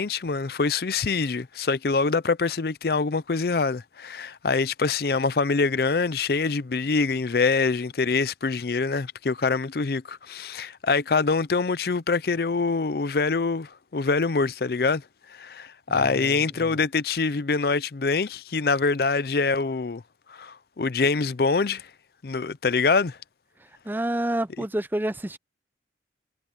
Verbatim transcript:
Gente, mano, foi suicídio. Só que logo dá pra perceber que tem alguma coisa errada. Aí, tipo assim, é uma família grande, cheia de briga, inveja, interesse por dinheiro, né? Porque o cara é muito rico. Aí cada um tem um motivo pra querer o, o velho, o velho morto, tá ligado? Aí entra o Hum, detetive Benoit Blanc, que na verdade é o, o James Bond, no- tá ligado? Ah, putz, acho que eu já assisti.